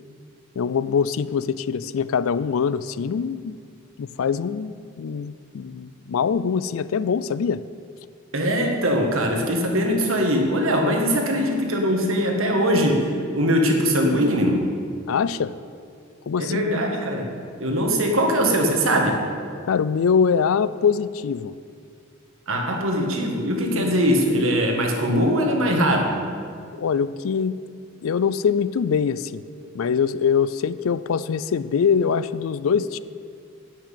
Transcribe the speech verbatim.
É uma bolsinha que você tira assim a cada um ano, assim, não, não faz um, um- um mal algum, assim, até bom, sabia? É, então, cara, fiquei sabendo disso aí. Ô, Léo, mas você acredita que eu não sei até hoje o meu tipo sanguíneo? Acha? Como É assim? verdade, cara. Eu não sei. Qual que é o seu, você sabe? Cara, o meu é A positivo. A, A positivo? E o que quer dizer isso? Ele é mais comum ou ele é mais raro? Olha, o que eu não sei muito bem, assim, mas eu, eu sei que eu posso receber, eu acho, dos dois tipos.